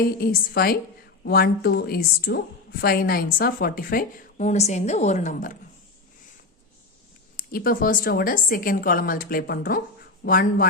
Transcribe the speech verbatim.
is five, one, two is two, five nines are forty-five, மூணு சேர்ந்து ஒரு number. இப்போ ஃபர்ஸ்ட் ஓட செகண்ட் காலம் மல்டிப்ளை பண்ணுறோம். one, one